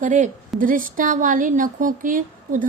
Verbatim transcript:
करें। दृष्टा वाली नखों की